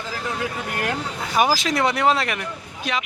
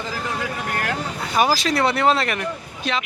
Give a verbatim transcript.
অবশ্যই নিব, নিব না কেন? কি